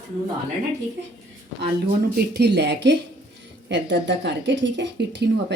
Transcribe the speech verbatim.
ਨੂੰ ਲਾ ਲੈਣਾ, ਠੀਕ ਹੈ। ਆਲੂਆਂ ਨੂੰ ਪਿੱਠੀ ਲੈ ਕੇ ਇੱਦਾਂ ਇੱਦਾਂ ਕਰਕੇ, ਠੀਕ ਹੈ, ਪਿੱਠੀ ਨੂੰ ਆਪਾਂ